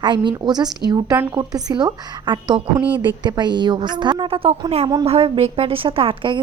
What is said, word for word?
I mean O just you turn করতেছিল আর তখনই দেখতে পাই এই অবস্থা। ওনাটা তখন এমনভাবে ব্রেক প্যাডের সাথে আটকে